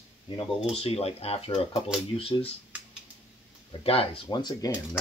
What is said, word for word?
You know, but we'll see like after a couple of uses. But guys, once again,